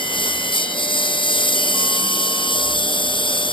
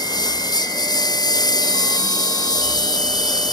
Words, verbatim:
(no speech)